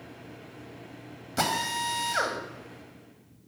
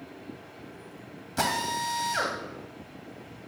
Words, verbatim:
(no speech)